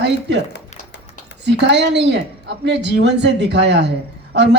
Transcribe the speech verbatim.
साहित्य सिखाया नहीं है, अपने जीवन से दिखाया है। और